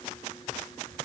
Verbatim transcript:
(no speech)